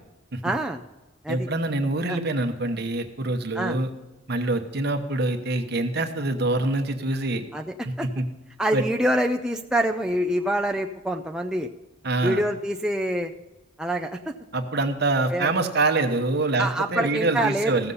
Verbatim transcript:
ఆ! అది. ఎప్పుడన్నా నేను ఆ! ఊరెళ్ళిపోయాననుకోండి ఎక్కువ రోజులు, ఆ! మళ్ళీ వచ్చినప్పుడు అయితే గెంతేస్తది దూరం నుంచి చూసి. అదే. అది బట్ వీడియోలవి తీస్తారేమో ఇ ఇవాళ రేపు కొంతమంది ఆ! వీడియోలు తీసి అలాగా. అప్పుడంత ఏ ఫేమస్ కాలేదు. అ లేకపోతే వీడియోలు అప్పటికింకా లేదు. తీసేవాళ్ళు.